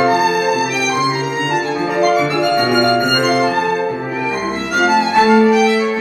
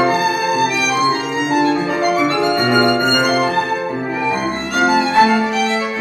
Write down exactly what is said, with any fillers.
(no speech)